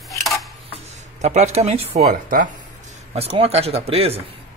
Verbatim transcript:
Tá praticamente fora, tá? Mas como a caixa tá presa,